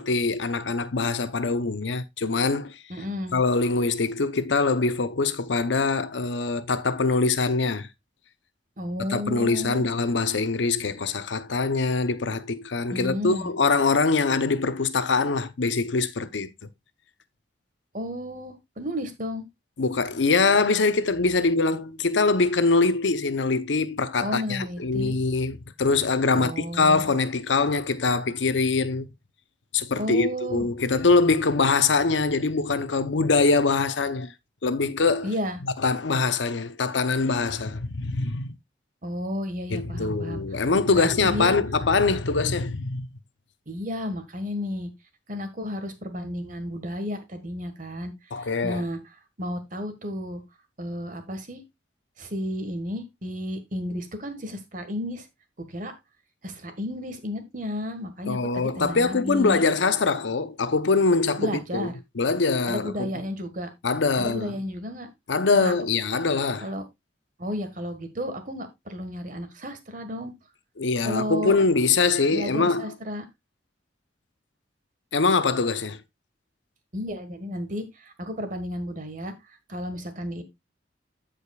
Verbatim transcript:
Seperti anak-anak bahasa pada umumnya, cuman Mhm. kalau linguistik tuh kita lebih fokus kepada, eee, tata penulisannya. Tata penulisan Oh. dalam bahasa Inggris kayak kosakatanya diperhatikan, kita tuh Mhm. orang-orang yang ada di perpustakaanlah, basically seperti itu. Oh, penulis dong? Buka iya bisa kita bisa dibilang kita lebih ke neliti sih, neliti Oh, perkatanya ini, meneliti. terus, eee, gramatikal, Oh. fonetikalnya kita pikirin, seperti itu. Oh. Kita tuh lebih ke bahasanya, jadi bukan ke budaya bahasanya, lebih ke Iya. tata bahasanya, tatanan bahasa. Oh, iya iya, Gitu. paham paham. Emang Nah, tugasnya jadi apaan apaan nih tugasnya? Iya, makanya nih, kan aku harus perbandingan budaya tadinya kan. Nah, Oke. mau tahu tuh, eee, apa sih, si ini, di Inggris tuh kan si sastra Inggris, kukira sastra Inggris ingetnya, makanya aku tadi Oh, tanya tapi aku pun lagi. belajar sastra kok, aku pun mencakup itu, Belajar? belajar Ada aku pun. budayanya juga? Ada. Ada budayanya juga nggak? Ada, Nah, aku iya adalah. kalau oh ya kalau gitu aku nggak perlu nyari anak sastra dong, Iya, kalau aku pun bisa sih, belajar emang sastra. Emang apa tugasnya? Iya, jadi nanti aku perbandingan budaya, kalau misalkan di